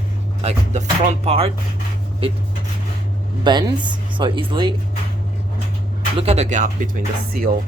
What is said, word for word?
like the front part, it bends so easily. Look at the gap between the seal